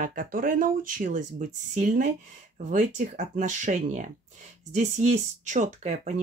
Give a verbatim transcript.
которая научилась быть сильной в этих отношениях. Здесь есть четкое понимание